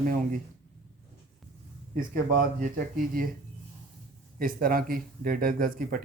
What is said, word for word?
में होंगी। इसके बाद ये चेक कीजिए, इस तरह की डेढ़ डेढ़ गज़ की पट्टी